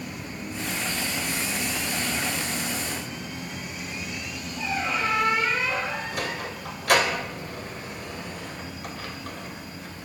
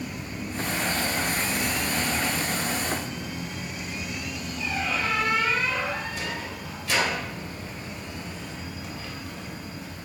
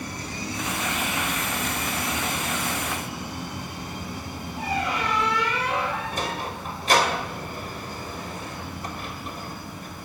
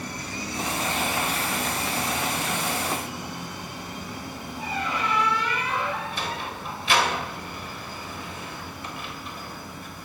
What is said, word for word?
(no speech)